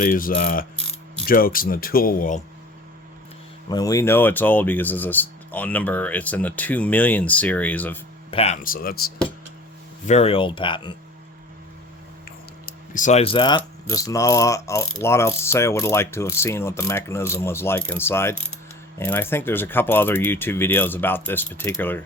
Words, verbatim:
these uh, jokes in the tool world. I mean, we know it's old because it's a on number. It's in the two million series of patents, so that's very old patent. Besides that, just not a lot, a lot else to say. I would have liked to have seen what the mechanism was like inside. And I think there's a couple other YouTube videos about this particular